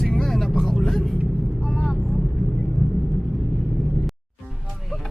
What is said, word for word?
Kasi nga, napakaulan.